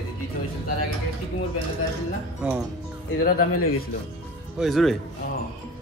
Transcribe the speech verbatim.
তার আগে টিকিমুর বেলা দাইছিল না ও এজোৰা দামে লৈ গৈছিল ও এজোৰে অ